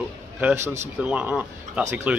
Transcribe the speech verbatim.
person, something like that. That's including